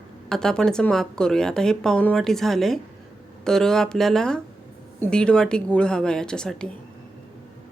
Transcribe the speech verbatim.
आता आपण याचं माप करूया. आता हे पाऊण वाटी झाले, तर आपल्याला दीड वाटी गूळ हवा आहे याच्यासाठी.